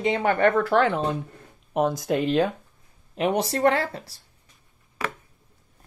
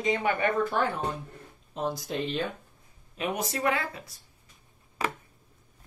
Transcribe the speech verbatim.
game I've ever tried on on Stadia, and we'll see what happens.